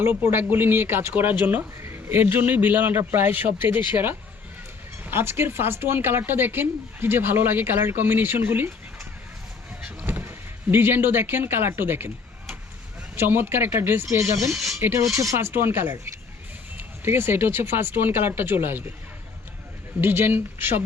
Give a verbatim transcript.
ভালো প্রোডাক্টগুলি নিয়ে কাজ করার জন্য। এর জন্যই বিলাল এন্টারপ্রাইজ সবচেয়ে সেরা। আজকের ফার্স্ট ওয়ান কালারটা দেখেন কি যে ভালো লাগে, কালার কম্বিনেশনগুলি, ডিজাইনটাও দেখেন, কালারটাও দেখেন, চমৎকার একটা ড্রেস পেয়ে যাবেন। এটা হচ্ছে ফার্স্ট ওয়ান কালার, ঠিক আছে, এটা হচ্ছে ফার্স্ট ওয়ান কালারটা চলে আসবে। ডিজাইন সব